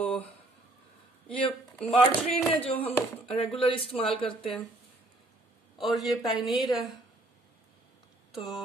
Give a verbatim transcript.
तो ये मार्जरीन है जो हम रेगुलर इस्तेमाल करते हैं और ये पनीर है। तो